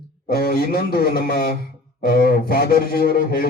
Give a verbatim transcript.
ಇನ್ನೊಂದು ನಮ್ಮ father G ಅವರು ಹೇಳಿ